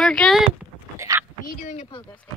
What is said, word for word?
We're gonna be doing a pogo stick.